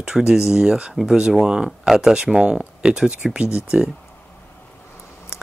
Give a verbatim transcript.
tout désir, besoin, attachement et toute cupidité.